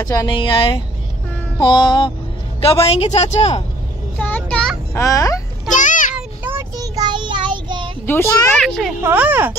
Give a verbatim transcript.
चाचा नहीं आए। हाँ, कब आएंगे चाचा? चाचा हाँ, जोशी गाड़ी आई गए। जोशी गाड़ी से हाँ।